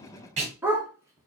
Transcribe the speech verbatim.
(no speech)